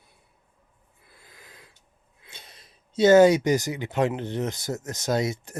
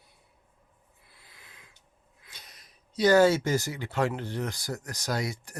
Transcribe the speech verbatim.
Yeah, he basically pointed us at the site